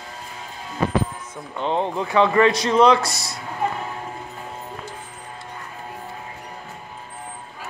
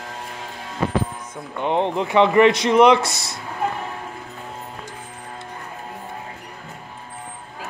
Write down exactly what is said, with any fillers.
Some, oh, look how great she looks.